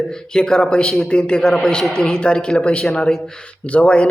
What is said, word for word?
हे करा पैसे येतील, ते करा पैसे येतील, ही तारखेला पैसे येणार आहेत. जेव्हा